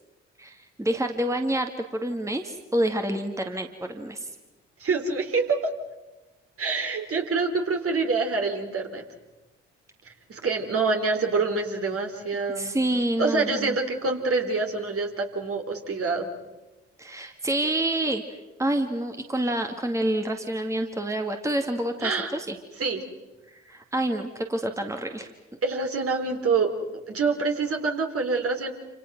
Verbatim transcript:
Dejar de bañarte por un mes o dejar el internet por un mes. Dios mío. Yo creo que preferiría dejar el internet. Es que no bañarse por un mes es demasiado. Sí, O sea, no, yo no. siento que con tres días uno ya está como hostigado. Sí. Ay, no. Y con la, con el racionamiento de agua. ¿Tú vives en Bogotá, cierto? Sí. Sí, Ay, no, qué cosa tan horrible. el racionamiento. Yo preciso cuando fue lo del racionamiento.